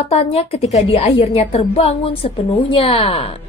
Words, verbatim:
ketika dia akhirnya terbangun sepenuhnya.